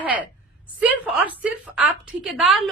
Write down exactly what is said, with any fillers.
है। सिर्फ और सिर्फ आप ठेकेदार